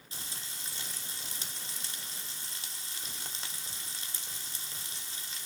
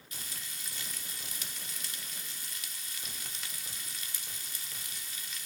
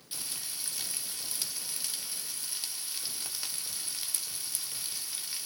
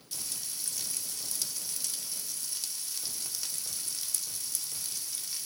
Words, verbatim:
(no speech)